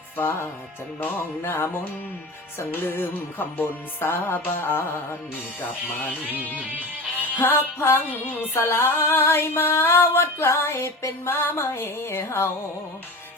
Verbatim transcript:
ฟ้าจากน้องหน้ามนสั่งลืมคำบนสาบานกับมันหักพังสลายมาวัดกลายเป็นมาไม่เฮา